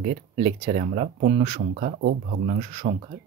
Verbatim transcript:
আগের লেকচারে আমরা পূর্ণ সংখ্যা ও ভগ্নাংশ সংখ্যার